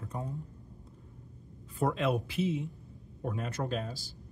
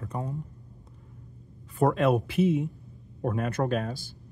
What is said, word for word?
column. For L P, or natural gas,